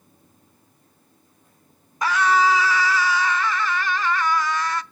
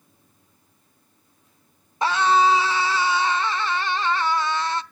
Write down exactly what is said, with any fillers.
(no speech)